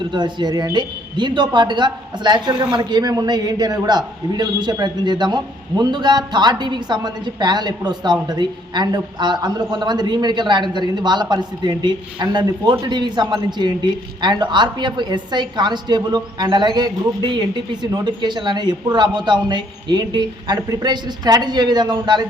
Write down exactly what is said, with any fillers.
చేయండి. దీంతో పాటుగా అసలు యాక్చువల్గా మనకి ఏమేమి ఉన్నాయి ఏంటి అనేది కూడా ఈ వీడియోలో చూసే ప్రయత్నం చేద్దాము. ముందుగా థార్ టీవీకి సంబంధించి ప్యానల్ ఎప్పుడు వస్తూ ఉంటుంది అండ్ అందులో కొంతమంది రీమెడికల్ రాయడం జరిగింది, వాళ్ళ పరిస్థితి ఏంటి, అండ్ ఫోర్త్ టీవీకి సంబంధించి ఏంటి, and RPF SI constable and అలాగే గ్రూప్ డి ఎన్టీపీసీ నోటిఫికేషన్లు అనేవి ఎప్పుడు రాబోతూ ఉన్నాయి ఏంటి, అండ్ ప్రిపరేషన్ స్ట్రాటజీ ఏ విధంగా ఉండాలి,